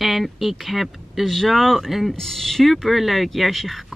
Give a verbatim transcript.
En ik heb zo een super leuk jasje gekocht.